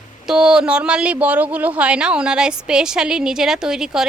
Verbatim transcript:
তো নর্মালি বড়গুলো হয় না, ওনারা স্পেশালি নিজেরা তৈরি করে।